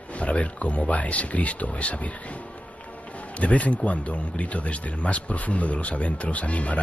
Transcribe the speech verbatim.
para ver cómo va ese Cristo o esa Virgen. De vez en cuando un grito desde el más profundo de los adentros animará